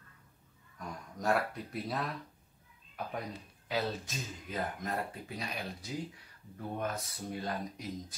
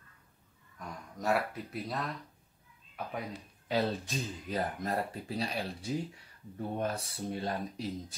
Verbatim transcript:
Nah, merek T V-nya apa ini? L G ya, merek T V-nya L G dua puluh sembilan inci.